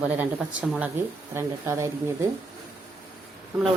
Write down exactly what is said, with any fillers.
അതുപോലെ രണ്ട് പച്ചമുളക് രണ്ട് ഇട്ട് അത് അരിഞ്ഞത് നമ്മൾ